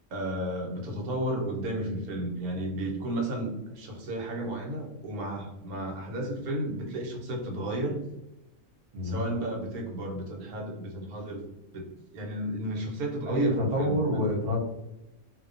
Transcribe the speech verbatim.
آآ بتتطور قدّامي في الفيلم، يعني بتكون مثلًا الشخصية حاجة معيّنة، ومع مع أحداث الفيلم بتلاقي الشخصية بتتغيّر، اهم. سواء بقى بتكبر، بتنحد بتنحدر، بت يعني إن إن الشخصية أي بتتغيّر في الفيلم تطور فاهم؟ وإدراك